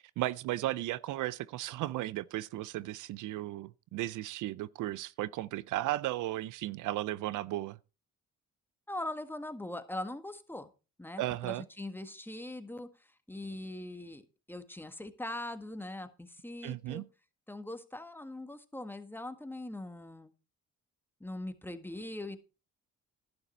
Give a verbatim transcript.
Mas mas olha, e a conversa com sua mãe depois que você decidiu desistir do curso, foi complicada ou enfim, ela levou na boa? Não, ela levou na boa, ela não gostou, né, porque ela já Aham. tinha investido, e eu tinha aceitado, né, a princípio, Uhum. então gostar ela não gostou, mas ela também não não me proibiu e